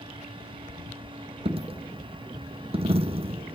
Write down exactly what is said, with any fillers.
(no speech)